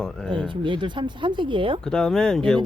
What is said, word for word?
네, 지금 얘들 삼, 삼색이에요? 그 다음에 이제